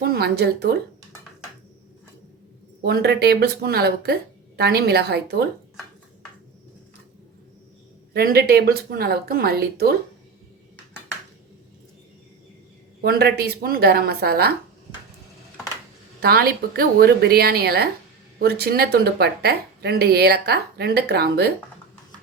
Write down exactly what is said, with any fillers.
spoon மஞ்சள் தூள், ஒன்றரை டேபிள் ஸ்பூன் அளவுக்கு தனி மிளகாய் தூள், ரெண்டு டேபிள் ஸ்பூன் அளவுக்கு மல்லித்தூள், ஒன்றரை டீஸ்பூன் கரம் மசாலா, தாளிப்புக்கு ஒரு பிரியாணி இலை, ஒரு சின்ன துண்டு பட்டை, ரெண்டு ஏலக்காய், ரெண்டு கிராம்பு,